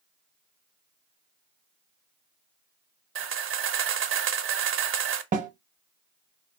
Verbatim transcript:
(no speech)